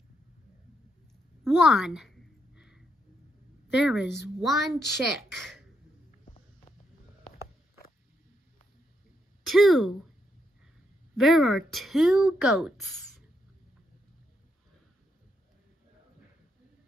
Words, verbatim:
One. There is one chick. Two. There are two goats.